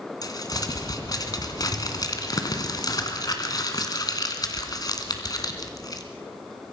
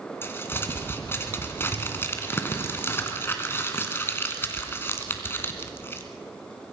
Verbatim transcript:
(no speech)